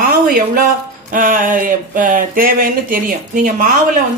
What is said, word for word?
மாவு எவ்வளோ தேவைன்னு தெரியும். நீங்க மாவுல வந்து